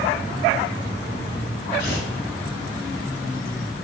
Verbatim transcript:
(no speech)